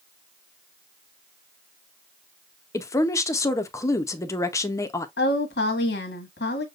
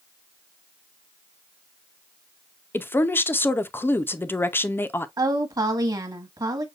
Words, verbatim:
It furnished a sort of clue to the direction they ought. Oh, Pollyanna, Polly.